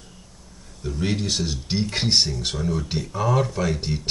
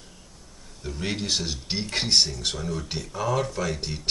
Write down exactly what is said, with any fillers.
the radius is decreasing, so I know dr by dt